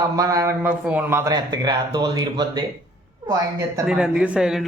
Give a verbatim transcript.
అమ్మ నాన్నకి మా ఫోన్ మాత్రం ఎత్తకిరా దోలు తీరిపోద్ది వాయిన్ చేస్తాను. నేను ఎందుకు సైలెంట్